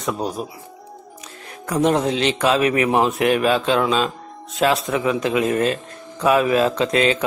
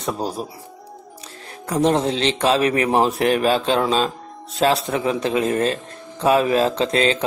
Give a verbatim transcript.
ಬಹುದು. ಕನ್ನಡದಲ್ಲಿ ಕಾವ್ಯ ಮೀಮಾಂಸೆ, ವ್ಯಾಕರಣ, ಶಾಸ್ತ್ರ ಗ್ರಂಥಗಳಿವೆ. ಕಾವ್ಯ, ಕಥೆ,